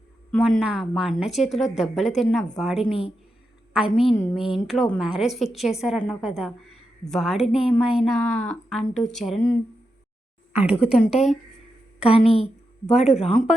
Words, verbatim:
మొన్న మా అన్న చేతిలో దెబ్బలు తిన్న వాడిని, ఐ మీన్ మీ ఇంట్లో మ్యారేజ్ ఫిక్స్ చేశారన్నావు కదా, వాడినేమైనా అంటూ చరణ్ అడుగుతుంటే, కానీ వాడు రాంగ్